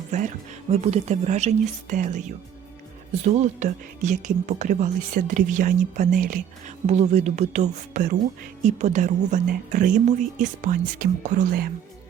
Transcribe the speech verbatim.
вверх, ви будете вражені стелею. Золото, яким покривалися дерев'яні панелі, було видобуто в Перу і подароване Римові іспанським королем.